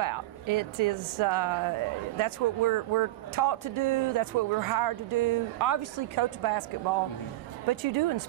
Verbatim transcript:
out. It is, uh, that's what we're, we're taught to do, that's what we're hired to do. Obviously coach basketball, but you do inspire